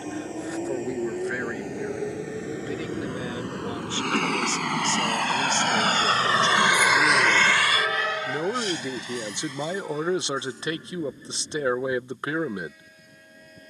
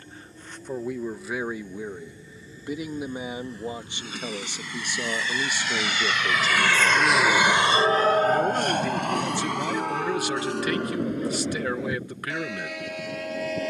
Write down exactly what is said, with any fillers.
for we were very weary. Bidding the man watch tell us if he saw any stranger approaching. No, indeed, he answered. My orders are to take you up the stairway of the pyramid.